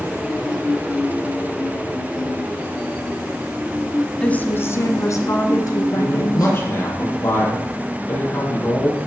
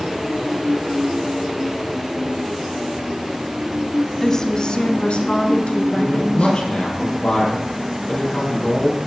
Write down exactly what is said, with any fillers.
This was soon responded to by the Much now required that become gold